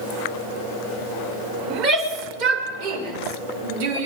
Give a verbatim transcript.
Mister Penis, do you